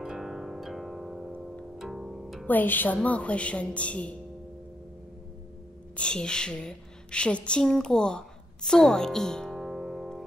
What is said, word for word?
为什么会生气？其实是经过作意